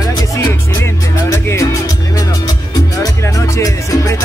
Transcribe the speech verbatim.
La verdad que sí, excelente, la verdad que tremendo. La verdad que la noche se presta